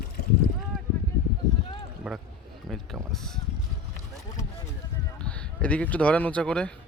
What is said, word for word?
বড় মিরকা মাছ। এদিকে একটু ধরেন উঁচা করে।